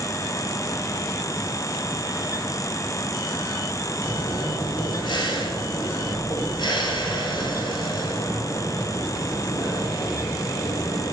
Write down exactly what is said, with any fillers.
(no speech)